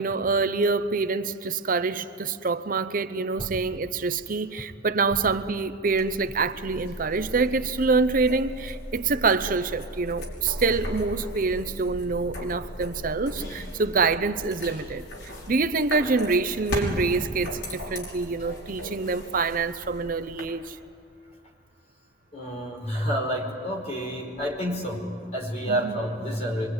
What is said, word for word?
You know, earlier parents discouraged the stock market, you know, saying it's risky, but now some pe- parents like actually encourage their kids to learn trading. It's a cultural shift, you know. Still, most parents don't know enough themselves, so guidance is limited. Do you think our generation will raise kids differently, you know, teaching them finance from an early age? Mm, like, okay, I think so, as we are from this generation.